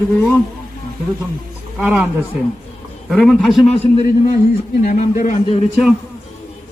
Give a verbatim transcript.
그리고 그래도 좀 깔아 앉았어요. 여러분 다시 말씀드리지만 인생이 내 맘대로 안 돼요. 그렇죠?